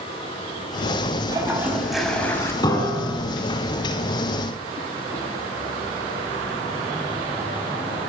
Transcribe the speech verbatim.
(no speech)